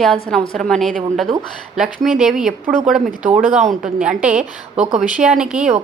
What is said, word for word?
చేయాల్సిన అవసరం అనేది ఉండదు. లక్ష్మీదేవి ఎప్పుడు కూడా మీకు తోడుగా ఉంటుంది. అంటే ఒక విషయానికి